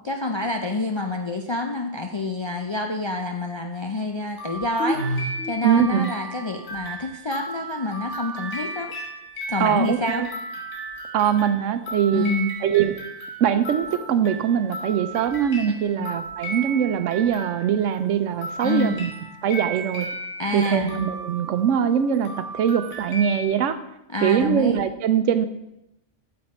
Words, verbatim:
Chứ không phải là tự nhiên mà mình dậy sớm đâu, tại thì, à, do bây giờ là mình làm nghề hơi, a, tự do ấy, cho nên á Ừm. là cái việc mà thức sớm đối với mình nó không cần thiết lắm. Còn bạn Ờ, thì ô sao? Ờ, mình hả? Thì Ừm. tại vì bản tính chất công việc của mình là phải dậy sớm á, nên chi là khoảng giống như là bảy giờ đi làm đi là sáu giờ Ừm. mình phải dậy rồi. Thì thường là À. mình cũng, ơ, giống như là tập thể dục tại nhà vậy đó, kiểu, À, giống đồng như là ý. trên trên